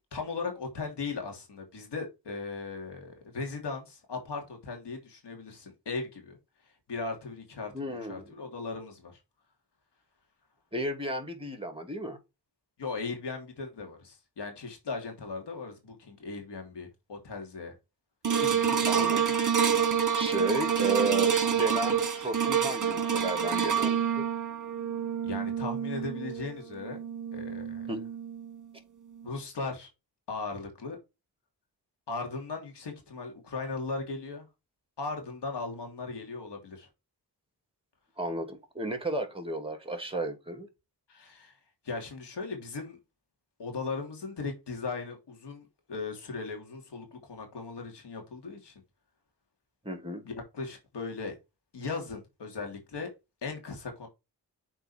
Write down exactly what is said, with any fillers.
Tam olarak otel değil aslında. Bizde e, rezidans, apart otel diye düşünebilirsin. Ev gibi. Bir artı bir, iki artı bir, üç artı bir Hmm. odalarımız var. Airbnb değil ama, değil mi? Yo, Airbnb'de de varız. Yani çeşitli acentalarda varız. Booking, Airbnb, Otelze. Anladım. Şey, e, gelen profil hangi ülkelerden geliyor? Yani tahmin edebileceğin üzere e, Hı. Ruslar ağırlıklı. Ardından yüksek ihtimal Ukraynalılar geliyor. Ardından Almanlar geliyor olabilir. Anladım. E, ne kadar kalıyorlar aşağı yukarı? Ya şimdi şöyle, bizim odalarımızın direkt dizaynı uzun e, süreli, uzun soluklu konaklamalar için yapıldığı için Hı hı. yaklaşık böyle yazın özellikle en kısa kon